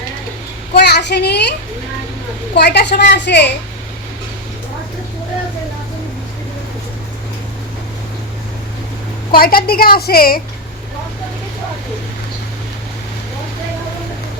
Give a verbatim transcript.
কই আসেনি? কয়টার সময় আসে? কয়টার দিকে আসে?